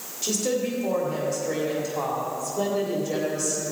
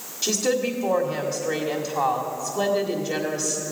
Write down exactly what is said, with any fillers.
She stood before him straight and tall, splendid and generous